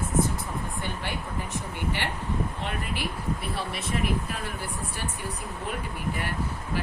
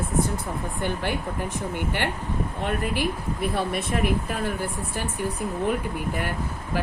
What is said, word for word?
resistance of a cell by potentiometer. Already we have measured internal resistance using voltmeter, but